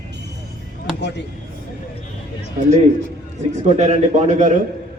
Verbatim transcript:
ఇంకోటి మళ్ళీ సిక్స్ కొట్టారండి భాను గారు.